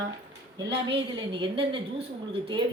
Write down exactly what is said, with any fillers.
எல்லாமே இதில் என்னென்ன ஜூஸ் உங்களுக்கு தேவை